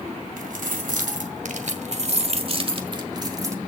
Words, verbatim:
(no speech)